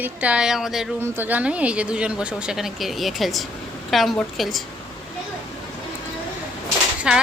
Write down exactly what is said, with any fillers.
এদিকটায় আমাদের রুম তো জানোই, এই যে দুজন বসে বসে এখানে ইয়ে খেলছে, ক্যারাম বোর্ড খেলছে।